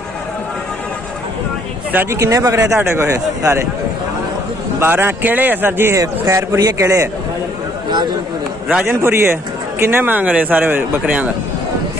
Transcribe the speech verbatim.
Sir जी किन्ने बकरे ਤੁਹਾਡੇ ਕੋਲ सारे बारह केड़े है सर जी? खैरपुरी है केड़े है? राजनपुरी। राजनपुरी है। किन्ने मांग रहे सारे बकरियां का?